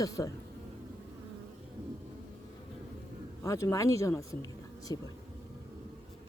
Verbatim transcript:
졌어요. 아주 많이 져놨습니다. 집을.